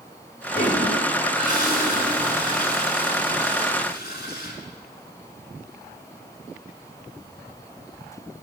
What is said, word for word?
(no speech)